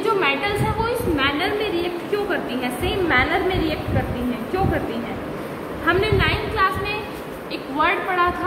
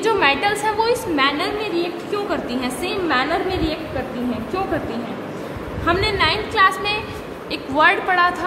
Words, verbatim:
जो मेटल्स हैं वो इस मैनर में रिएक्ट क्यों करती हैं, सेम मैनर में रिएक्ट करती हैं, क्यों करती हैं। हमने नाइन्थ क्लास में एक वर्ड पढ़ा था